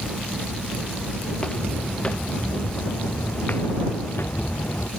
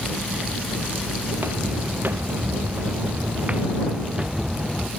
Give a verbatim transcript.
(no speech)